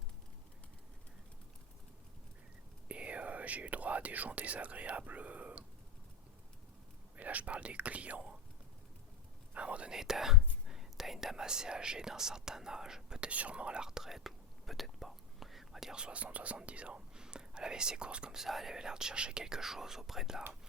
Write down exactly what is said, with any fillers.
Et euh, j'ai eu droit à des gens désagréables. Euh, et là je parle des clients. À un moment donné, t'as, t'as une dame assez âgée d'un certain âge, peut-être sûrement à la retraite ou peut-être pas. On va dire soixante à soixante-dix ans. Elle avait ses courses comme ça, elle avait l'air de chercher quelque chose auprès de la,